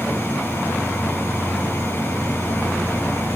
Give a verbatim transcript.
(no speech)